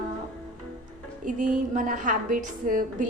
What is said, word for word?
ఇది మన హ్యాబిట్స్